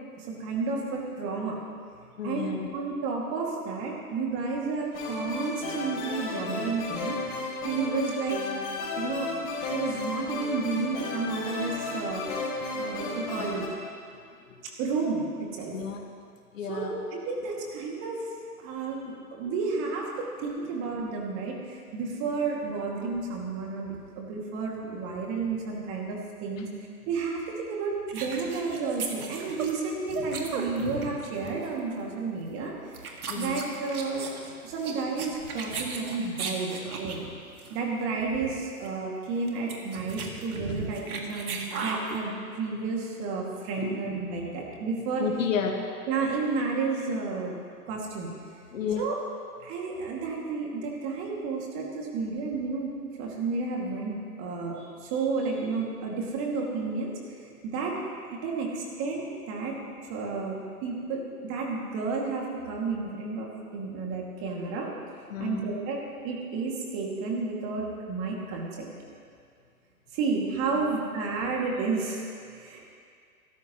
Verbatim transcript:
some kind of a trauma. Mm-hmm. And on top of that, you guys are constantly bothering him. He was like, you know, he was not even willing to come out of this, uh, what you call it, room itself. Yeah. Yeah. So I think that's kind of, um, we have to think about them, right? Before bothering someone or be- or before viraling some kind of things, we have to think about their lives also. And recently, kind of a video have shared on social media that uh, some guys talking on bride. Okay. That bride is uh, came at night to visit, I think, some her, her previous uh, friend and like that before, Yeah. yeah, in marriage uh, costume. Yeah. So I that we, that guy posted this video, and you know social media have went uh, so like you know uh, different opinions, that at an extent that uh, people that girl have come in front of in, uh, that camera and Mm-hmm. said that it is taken without my consent. See how bad it is.